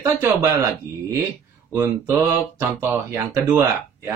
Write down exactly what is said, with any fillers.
Kita coba lagi untuk contoh yang kedua, ya.